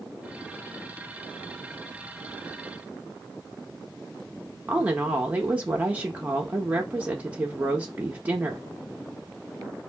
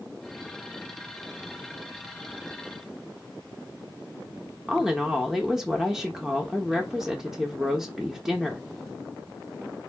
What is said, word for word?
All in all, it was what I should call a representative roast beef dinner.